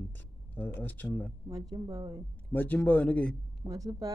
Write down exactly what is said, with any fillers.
Aschanga. Majimba we. Majimba we nake. Masupa